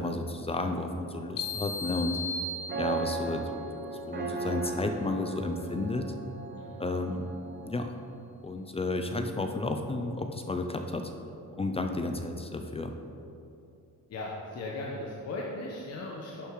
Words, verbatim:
mal so zu sagen, worauf man so Lust hat, ne? Und ja, was so was wo man so seinen Zeitmangel so empfindet. Ähm, ja, und, äh, ich halte dich mal auf dem Laufenden, ob das mal geklappt hat und danke dir ganz herzlich dafür. Ja, sehr gerne. Das freut mich, ja. Und ich glaube,